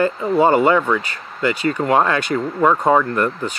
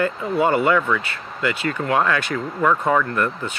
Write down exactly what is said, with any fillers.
a lot of leverage that you can actually work hard in the, the